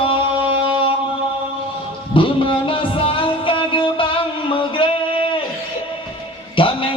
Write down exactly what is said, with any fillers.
Di mana sang kagebang megre kami